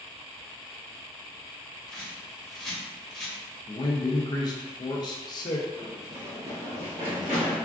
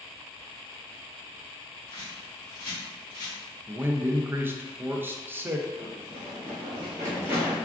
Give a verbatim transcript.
Wind increased, force six.